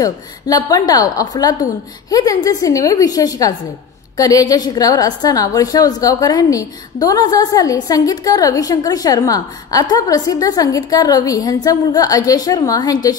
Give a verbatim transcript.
लपंडाव, अफलातून हे त्यांचे सिनेमे विशेष गाजले. करिअरच्या शिखरावर असताना वर्षा उसगावकर यांनी दोन हजार साली संगीतकार रविशंकर शर्मा अर्थात प्रसिद्ध संगीतकार रवी यांचा मुलगा अजय शर्मा यांच्याशी